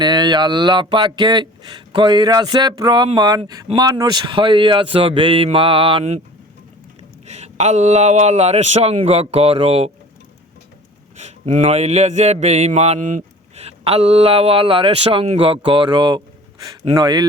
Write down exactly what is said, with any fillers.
আল্লাহ পাকে কইরাছে প্রমাণ মানুষ হইয়াছ বেঈমান। আল্লাহওয়ালার সঙ্গ করো নইলে যে বেঈমান, আল্লাহওয়ালার সঙ্গ করো নইলে